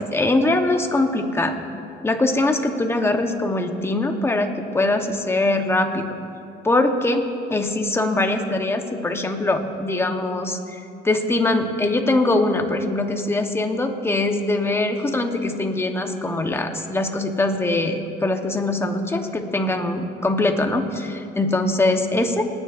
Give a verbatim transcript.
En realidad no es complicado. La cuestión es que tú le agarres como el tino para que puedas hacer rápido, porque eh, sí son varias tareas y, por ejemplo, digamos, te estiman, eh, yo tengo una, por ejemplo, que estoy haciendo, que es de ver justamente que estén llenas como las, las cositas de, con las que hacen los sándwiches, que tengan completo, ¿no? Entonces, ese